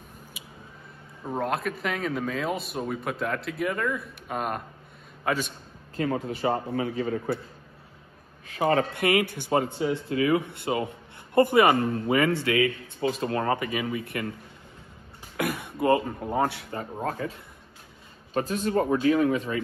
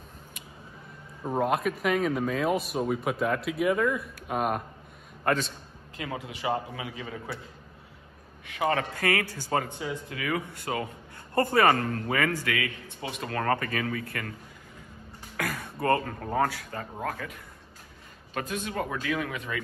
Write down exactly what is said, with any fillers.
rocket thing in the mail, so we put that together. Uh, I just came out to the shop. I'm gonna give it a quick shot of paint is what it says to do. So hopefully on Wednesday, it's supposed to warm up again, we can go out and launch that rocket. But this is what we're dealing with right now.